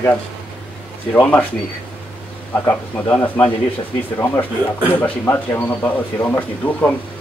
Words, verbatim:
Grad siromašnih, a kako smo danas manje više svi siromašni, ako ne baš i materijalno, siromašni duhom,